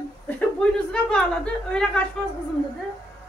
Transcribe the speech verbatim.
boynuzuna bağladı. Öyle kaçmaz kızım dedi.